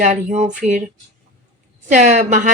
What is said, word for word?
जा रही हूँ। फिर महा